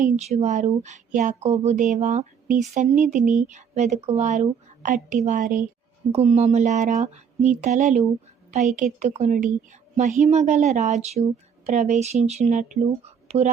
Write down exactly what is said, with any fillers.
వారు యాకోబు దేవా నీ సన్నిధిని వెదకువారు అట్టివారే. గుమ్మములారా మీ తలలు పైకెత్తుకొనుడి, మహిమగల రాజు ప్రవేశించున్నట్లు